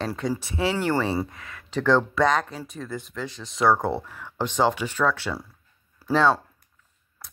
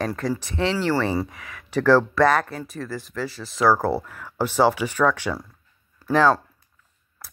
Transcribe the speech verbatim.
and continuing to go back into this vicious circle of self-destruction. Now,